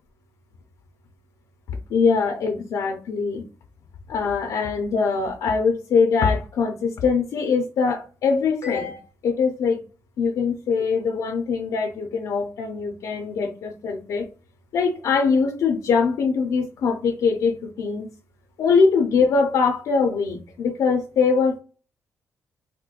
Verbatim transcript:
Yeah, exactly. Uh, and uh, I would say that consistency is the everything. It is like you can say the one thing that you can opt and you can get yourself it. Like I used to jump into these complicated routines only to give up after a week because they were